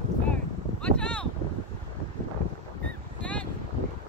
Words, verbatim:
Watch out! Stand!